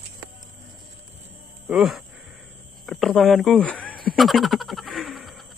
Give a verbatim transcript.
Uh, keter tanganku.